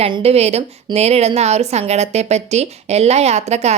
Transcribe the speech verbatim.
രണ്ടുപേരും നേരിടുന്ന ആ ഒരു സങ്കടത്തെപ്പറ്റി എല്ലാ യാത്രക്കാരും